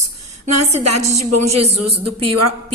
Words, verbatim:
na cidade de Bom Jesus, do Piauí.